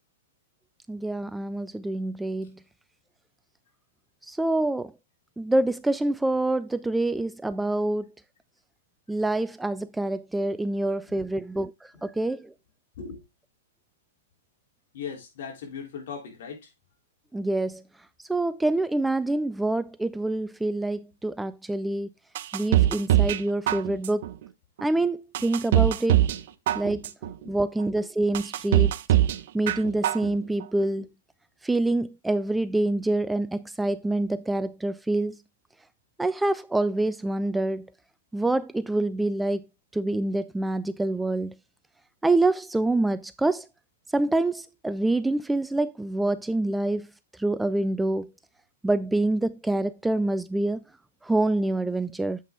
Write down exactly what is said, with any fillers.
Yeah, I'm also doing great. So, the discussion for the today is about life as a character in your favorite book, okay? Yes, that's a beautiful topic, right? Yes. So, can you imagine what it will feel like to actually live inside your favorite book? I mean, think about it like walking the same streets, meeting the same people, feeling every danger and excitement the character feels. I have always wondered what it will be like to be in that magical world. I love so much because sometimes reading feels like watching life through a window, but being the character must be a whole new adventure.